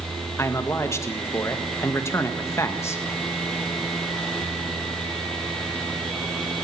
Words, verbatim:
I am obliged to you for it, and return it with thanks.